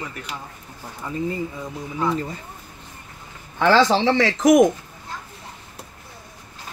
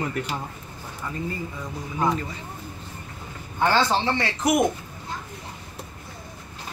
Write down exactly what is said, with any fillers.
เหมือนตีข้าวเอานิ่งๆเออมือมันนิ่งดีวะเอาละสองดาเมจคู่